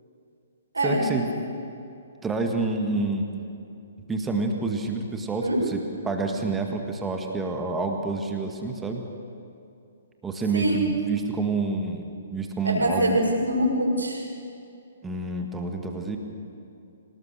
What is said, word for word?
Será que você traz um, um pensamento positivo do pessoal? Se você pagar de cinéfilo, o pessoal acha que é algo positivo assim, sabe? Ou ser meio que Sim, visto como um, visto como é um para fazer algo. isso no Multi. Hum, então vou tentar fazer.